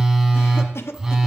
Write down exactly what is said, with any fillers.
(no speech)